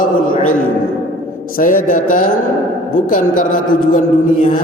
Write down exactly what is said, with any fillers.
ilm. Saya datang bukan karena tujuan dunia,